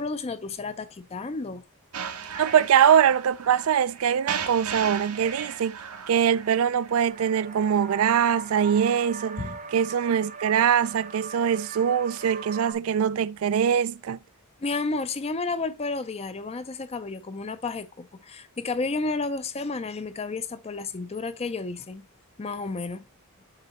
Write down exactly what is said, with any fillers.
produciendo, tú se la estás quitando. No, porque ahora lo que pasa es que hay una cosa ahora que dicen que el pelo no puede tener como grasa y eso, que eso no es grasa, que eso es sucio y que eso hace que no te crezca. Mi amor, si yo me lavo el pelo diario, van a estar ese cabello como una paja de coco. Mi cabello yo me lo lavo semanal y mi cabello está por la cintura, que ellos dicen, más o menos.